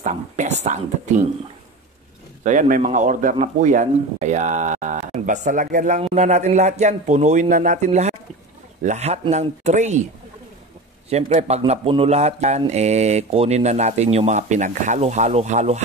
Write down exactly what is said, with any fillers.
Ang pesta ang dating. So yan, may mga order na po yan. Kaya basta lagyan lang muna natin lahat yan. Punuin na natin lahat. Lahat ng tray. Siyempre, pag napuno lahat yan, eh, kunin na natin yung mga pinaghalo-halo-halo